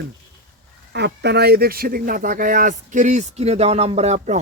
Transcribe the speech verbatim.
আপনারা এদিক সেদিক না তাকায় আজকেরই স্ক্রিনে দেওয়া নাম্বারে আপনারা